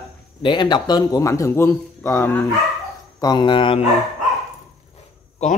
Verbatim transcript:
để em đọc tên của Mạnh Thường Quân. Còn còn có